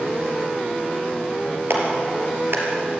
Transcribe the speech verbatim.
(no speech)